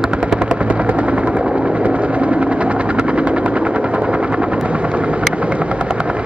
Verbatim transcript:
(no speech)